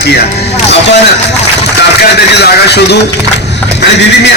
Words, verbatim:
आपण तात्काळ त्याची जागा शोधू. आणि दीदी मी